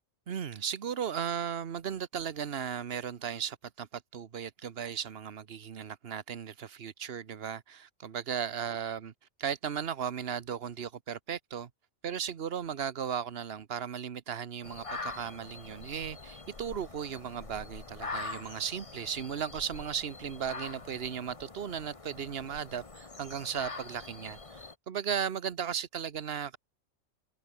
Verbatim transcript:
Hmm, siguro, ah, maganda talaga na meron tayong sapat na patnubay at gabay sa mga magiging anak natin in the future, 'di ba? Kumbaga, um, kahit naman ako, aminado akong di ako perpekto, pero siguro magagawa ko na lang para malimitahan niya yung mga pagkakamaling yun, eh, ituro ko yung mga bagay talaga, yung mga simple. Simulan ko sa mga simpleng bagay na pwede niya matutunan at pwede niya ma-adapt hanggang sa paglaki niya. Kumbaga, maganda kasi talaga na